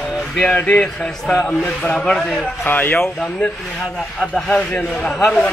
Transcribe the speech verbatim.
بیا ډېر ښایسته امنیت برابر دی. یو د امنیت لحاظه د هر ځای نه د هر